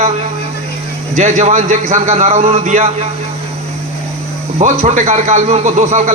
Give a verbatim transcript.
जय जवान जय किसान का नारा उन्होंने दिया। बहुत छोटे कार्यकाल में उनको दो साल का